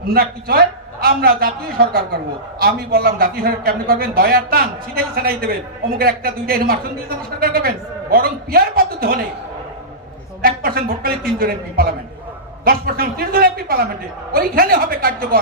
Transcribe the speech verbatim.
আমরা কি চাই? আমরা জাতীয় সরকার করব। আমি বললাম জাতীয় সরকার কেমনি করবেন? দয়ার টান সিটাই ছাড়াই দেবেন, অমুকের একটা দুইটা এরকম আসন দিয়ে সরকার করবেন। বরং পিয়ার পদ্ধতি হলে এক পার্সেন্ট ভোট পেলে তিনজন এমপি পার্লামেন্ট, দশ পার্সেন্ট তিনজন এমপি পার্লামেন্টে, ওইখানে হবে কার্যকর।